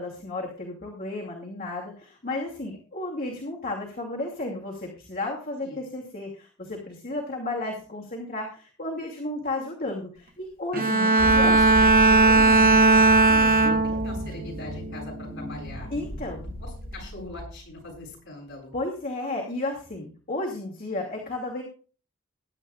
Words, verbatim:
da senhora que teve problema, nem nada, mas assim, o ambiente não estava te favorecendo, você precisava fazer T C C, você precisa trabalhar, se concentrar, o ambiente não está ajudando. E hoje eu tenho que ter uma serenidade em casa para trabalhar. Então, não posso ter cachorro latindo, fazer escândalo. Pois é, e assim, hoje em dia é cada vez